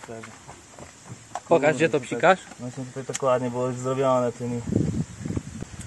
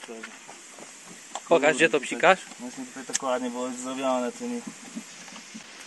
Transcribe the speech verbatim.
Pokaż, gdzie to psikasz. Właśnie to dokładnie było już zrobione tymi